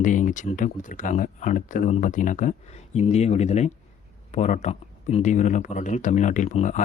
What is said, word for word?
வந்து இயங்கிச்சுன்ட்டு கொடுத்துருக்காங்க. அடுத்தது வந்து பார்த்திங்கனாக்கா இந்திய விடுதலை போராட்டம். இந்திய விடுதலை போராட்டத்தில் தமிழ்நாட்டில் பொங்க